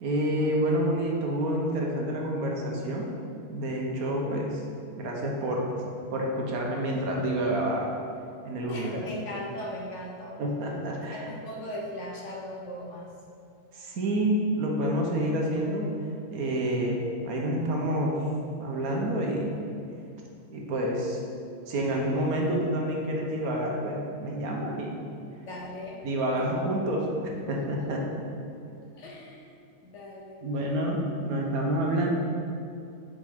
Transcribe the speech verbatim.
Eh, bueno, Juli, estuvo interesante la conversación. De hecho, pues, gracias por, por escucharme mientras divagaba en el Me universo. encantó, me encantó. Hacemos un poco de flash out un poco más. Sí, lo podemos seguir haciendo. Eh, ahí nos estamos hablando y, y pues, si en algún momento tú también quieres divagar, pues me llamas y Dale, divagamos juntos. dale. Bueno, nos estamos hablando.